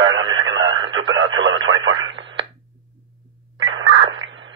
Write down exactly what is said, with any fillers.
Alright, I'm just gonna loop it out to eleven twenty-four.